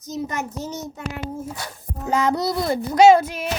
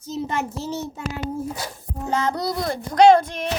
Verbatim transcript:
찐반찐이 따라니 라부부 누가 요지?